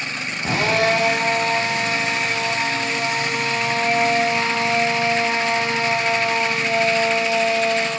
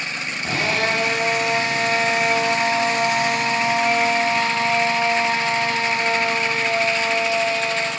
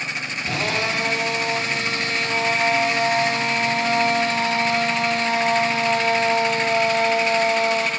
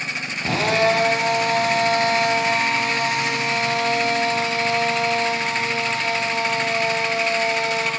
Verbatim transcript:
(no speech)